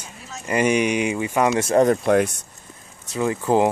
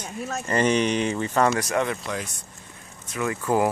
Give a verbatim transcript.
Yeah, he likes and he we found this other place. It's really cool.